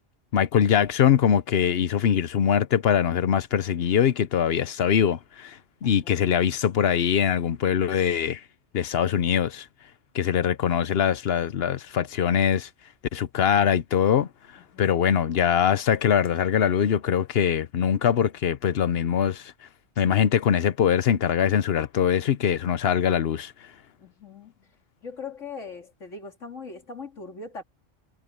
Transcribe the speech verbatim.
Michael Jackson como que hizo fingir su muerte para no ser más perseguido y que todavía está vivo y que se le ha visto por ahí en algún pueblo de, de Estados Unidos, que se le reconoce las, las, las facciones de su cara y todo, pero bueno, ya hasta que la verdad salga a la luz, yo creo que nunca, porque pues los mismos, la misma gente con ese poder se encarga de censurar todo eso y que eso no salga a la luz. Ujú. Yo creo que, este, digo, está muy, está muy turbio